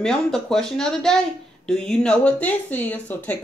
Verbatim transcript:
Remember the question of the day. Do you know what this is? So take